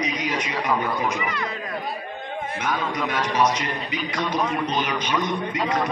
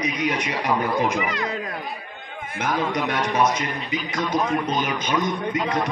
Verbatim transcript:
এগিয়ে আছে আমরা কজন ম্যান অফ দ্য ম্যাচ বাসছেন বিখ্যাত ফুটবলার ভারত বিখ্যাত